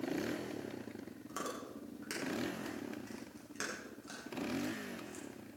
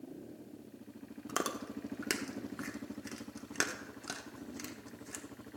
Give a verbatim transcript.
(no speech)